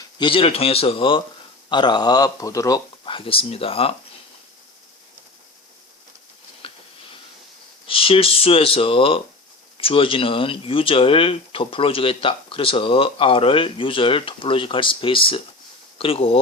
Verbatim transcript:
예제를 통해서 알아보도록 하겠습니다. 실수에서 주어지는 유절 토폴로지가 있다. 그래서 R을 유절 토폴로지컬 스페이스, 그리고